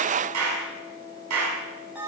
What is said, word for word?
(no speech)